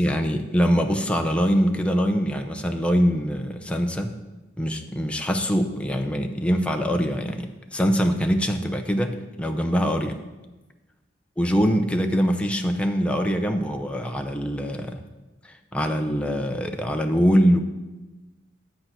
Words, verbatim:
يعني لما ابص على لاين كده، لاين يعني مثلا لاين آه، سانسا، مش مش حاسه يعني ما ينفع لاريا. يعني سانسا ما كانتش هتبقى كده لو جنبها اريا. وجون كده كده ما فيش مكان لاريا جنبه، هو على ال على ال على الوول.